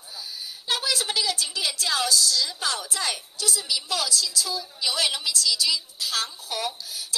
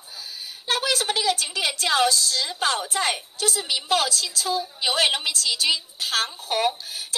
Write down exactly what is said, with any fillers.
那为什么那个景点叫石宝寨？就是明末清初有位农民起义军唐红。